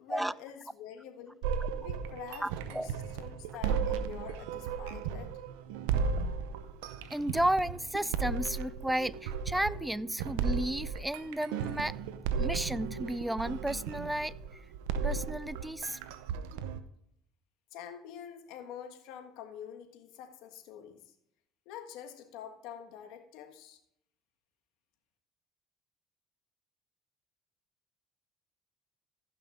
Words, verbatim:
well is variable. We craft ecosystems that endure despite it. Enduring systems require champions who believe in the ma- mission beyond personali- personalities. Champions emerge from community success stories, not just top down directives.